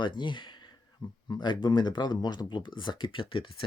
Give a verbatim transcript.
Дні, якби ми не брали, можна було б закип'ятити. Це